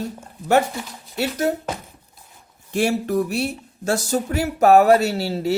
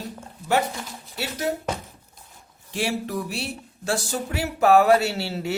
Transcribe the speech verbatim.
but it came to be the supreme power in India.